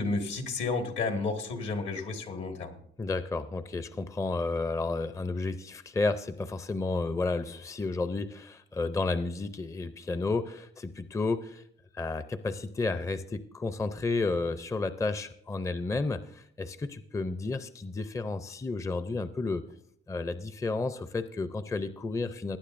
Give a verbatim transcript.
de me fixer en tout cas un morceau que j'aimerais jouer sur le long terme. D'accord, OK, je comprends, heu, alors, heu, un objectif clair, c'est pas forcément, heu, voilà, le souci aujourd'hui, heu, dans la musique et et le piano. C'est plutôt la capacité à rester concentré, heu, sur la tâche en elle-même. Est-ce que tu peux me dire ce qui différencie aujourd'hui un peu le, heu, la différence au fait que quand tu allais courir finalement